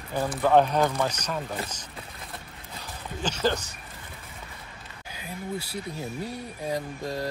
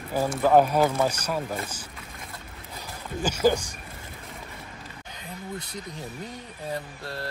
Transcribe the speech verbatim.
And I have my sandals. Yes. And we're sitting here, me and... Uh